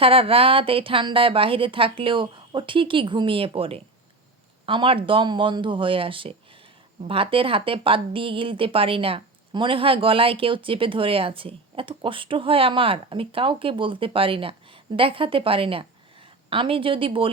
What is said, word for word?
সারা রাত এই ঠান্ডায় বাইরে থাকলেও ও ঠিকই ঘুমিয়ে পড়ে। আমার দম বন্ধ হয়ে আসে, ভাতের হাতে পাত দিয়ে গিলতে পারি না, মনে হয় গলায় কেউ চেপে ধরে আছে। এত কষ্ট হয় আমার, আমি কাউকে বলতে পারি না, দেখাতে পারি না। আমি যদি বলি